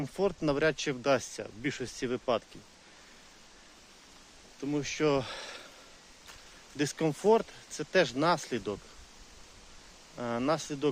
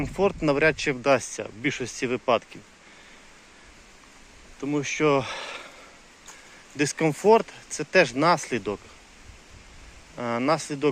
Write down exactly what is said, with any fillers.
Комфорт навряд чи вдасться в більшості випадків. Тому що дискомфорт – це теж наслідок. Наслідок